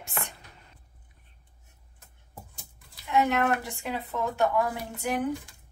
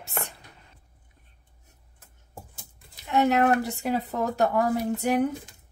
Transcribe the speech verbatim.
And now I'm just going to fold the almonds in